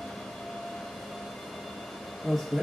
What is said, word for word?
That's good.